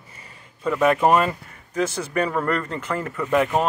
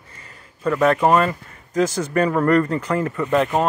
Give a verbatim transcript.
Put it back on. This has been removed and cleaned to put back on.